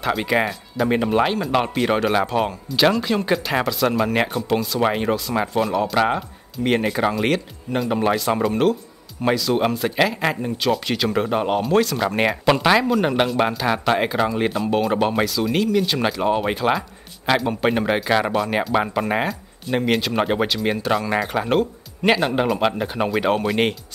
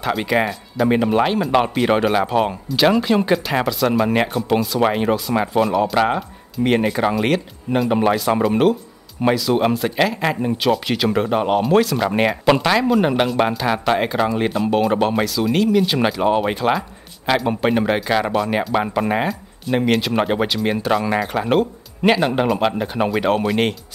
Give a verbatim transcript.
ថាវិការដែលមានតម្លៃមិនដល់ពីររយដុល្លារផងអញ្ចឹងខ្ញុំគិតថាប្រសិនបើអ្នកកំពុងស្វែងរក smartphone ល្អប្រើមានអេក្រង់លាតនិងតម្លៃសមរម្យនោះ Meizu M six S អាចនឹងជាប់ជាជម្រើសដ៏ល្អមួយសម្រាប់អ្នកប៉ុន្តែមុននឹងដឹងបានថាតើអេក្រង់លាតដំបូងរបស់ Meizu នេះមានចំណុចល្អអ្វីខ្លះអាចបំពេញតម្រូវការរបស់អ្នកបានប៉ុណ្ណានិងមានចំណុចអវិជ្ជមានត្រង់ណាខ្លះនោះអ្នកនឹងដឹងលម្អិតនៅក្នុងវីដេអូមួយនេះ